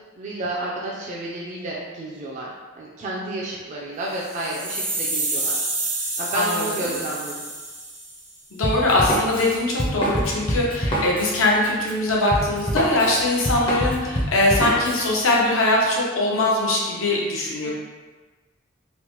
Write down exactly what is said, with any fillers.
arkadaş çevreleriyle geziyorlar. Hani, kendi yaşıtlarıyla vs. bu şekilde geziyorlar. Ya, ben bunu Anladım. gözlemledim. Doğru, aslında dediğin çok doğru. Çünkü, eee, biz kendi kültürümüze baktığımızda yaşlı insanların, eee, sanki sosyal bir hayatı çok olmazmış gibi düşünüyoruz.